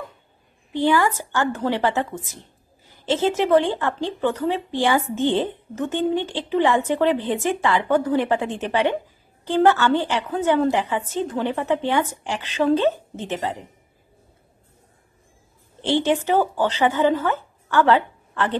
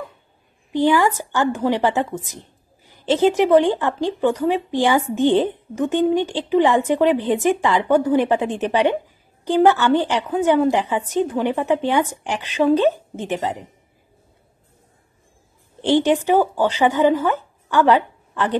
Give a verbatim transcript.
পেঁয়াজ আর ধনেপাতা কুচি। এক্ষেত্রে বলি আপনি প্রথমে পেঁয়াজ দিয়ে দু তিন মিনিট একটু লালচে করে ভেজে তারপর ধনেপাতা দিতে পারেন, কিংবা আমি এখন যেমন দেখাচ্ছি ধনেপাতা পেঁয়াজ একসঙ্গে দিতে পারেন। এই টেস্টটাও অসাধারণ হয়। আবার আগে